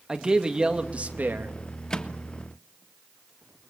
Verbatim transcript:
I gave a yell of despair.